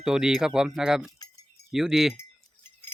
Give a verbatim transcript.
ตัวดีครับผมนะครับผิวดี